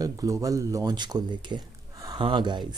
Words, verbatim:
Global launch को लेके। हाँ गाइस,